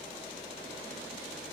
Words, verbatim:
(no speech)